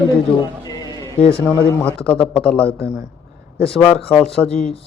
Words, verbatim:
ਦੇ ਜੋ ਕੇਸ ਨੇ ਉਹਨਾਂ ਦੀ ਮਹੱਤਤਾ ਦਾ ਪਤਾ ਲੱਗਦੇ ਨੇ। ਇਸ ਵਾਰ ਖਾਲਸਾ ਜੀ